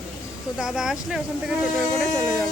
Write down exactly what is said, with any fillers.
তো দাদা আসলে ওখান থেকে টোটোয় করে চলে যাবো।